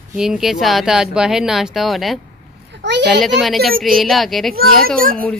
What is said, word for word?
इनके साथ आज बाहर नाश्ता हो रहा है। पहले तो मैंने जब ट्रे ला के रखी है तो